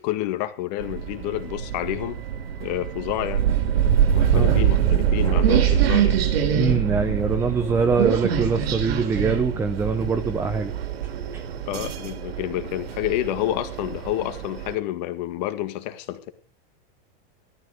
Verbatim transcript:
كل اللي راحوا ريال مدريد دولت بص عليهم آه، فظاع يعني، محترفين محترفين ما عندهمش Nächste هزار. Haltestelle امم يعني رونالدو الظاهرة يقول لك لولا الصليب اللي جاله كان زمانه برضه بقى حاجة. اه يبقى كانت حاجه ايه ده، هو اصلا ده هو اصلا حاجه من برضه مش هتحصل تاني.